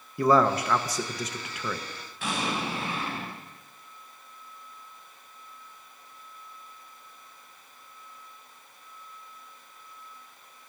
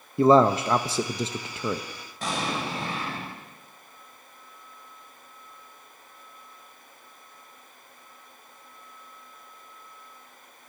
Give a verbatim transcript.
He lounged opposite the district attorney.